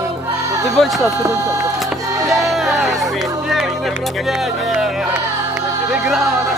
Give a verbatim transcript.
Wybądź to, wybądź to. Jest! Piękne trafienie! Wygrała!